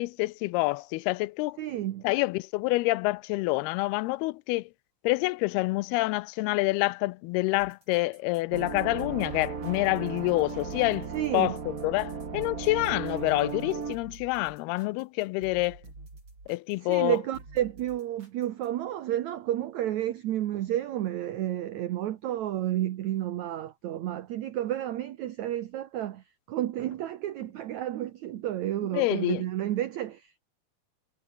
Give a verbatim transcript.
gli stessi posti, cioè se tu, Sì. cioè io ho visto pure lì a Barcellona, no? Vanno tutti, per esempio c'è il Museo Nazionale dell'Arte dell'Arte eh, della Catalogna che è meraviglioso, sia il Sì. posto dove e non ci vanno però, i turisti non ci vanno, vanno tutti a vedere eh, Sì, le tipo cose più, più famose, no? Comunque il Rijksmuseum è, è- è molto ri- rinomato, ma ti dico veramente sarei stata contenta anche di pagare duecento euro per vedi? vederlo. Invece